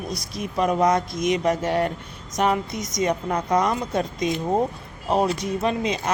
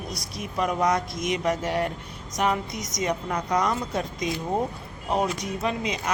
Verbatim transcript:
उसकी परवाह किए बगैर शांति से अपना काम करते हो और जीवन में